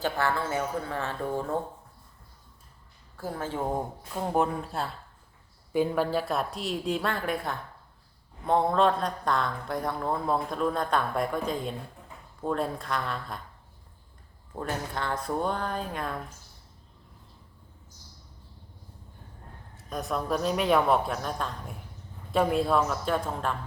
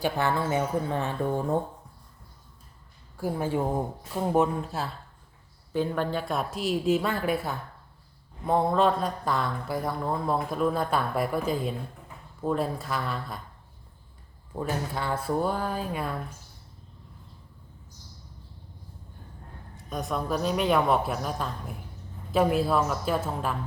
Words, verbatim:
จะพาน้องแมวขึ้นมาดูนกขึ้นมาอยู่ข้างบนค่ะเป็นบรรยากาศที่ดีมากเลยค่ะมองลอดหน้าต่างไปทางโน้นมองทะลุหน้าต่างไปก็จะเห็นภูแลนคาค่ะภูแลนคาสวยงามแต่สองตัวนี้ไม่ยอมออกจากหน้าต่างเลยเจ้ามีทองกับเจ้าทองดำ